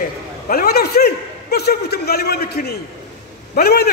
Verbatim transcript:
Baliwan nafsi, masuk musim baliwan begini. Baliwan